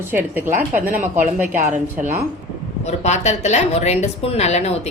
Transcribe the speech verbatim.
எடுத்துக்கலாம். இப்போ வந்து நம்ம குழம்பு வைக்க ஆரம்பிச்சிடலாம். ஒரு பாத்திரத்தில் ஒரு ரெண்டு ஸ்பூன் நல்லெண்ணெய் ஊற்றி